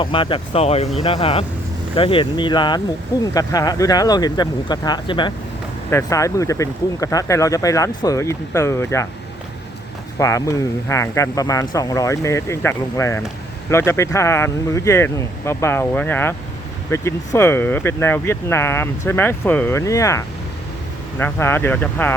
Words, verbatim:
ออกมาจากซอยอย่างนี้นะครับจะเห็นมีร้านหมูกุ้งกระทะด้วยนะเราเห็นแต่หมูกระทะใช่ไหมแต่ซ้ายมือจะเป็นกุ้งกระทะแต่เราจะไปร้านเฝออินเตอร์จ้ะขวามือห่างกันประมาณสองร้อยเมตรเองจากโรงแรมเราจะไปทานมื้อเย็นเบาๆนะไปกินเฝอเป็นแนวเวียดนามใช่ไหมเฝอเนี่ยนะคะเดี๋ยวเราจะพา